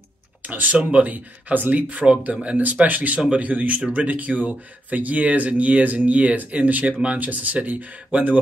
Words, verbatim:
somebody has leapfrogged them, and especially somebody who they used to ridicule for years and years and years in the shape of Manchester City when they were